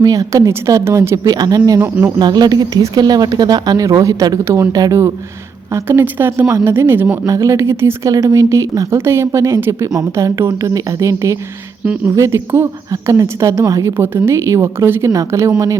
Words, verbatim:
మీ అక్క నిశ్చితార్థం అని చెప్పి అనన్యను నువ్వు నగలడిగి తీసుకెళ్ళావట కదా అని రోహిత్ అడుగుతూ ఉంటాడు. అక్క నిశ్చితార్థం అన్నది నిజము, నగలడిగి తీసుకెళ్లడం ఏంటి, నగలతో ఏం పని అని చెప్పి మమత అంటూ ఉంటుంది. అదేంటి నువ్వే దిక్కు, అక్క నిశ్చితార్థం ఆగిపోతుంది, ఈ ఒక్కరోజుకి నగలివ్వమని